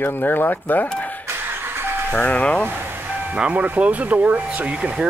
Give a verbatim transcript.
in there like that. Turn it on. Now I'm going to close the door so you can hear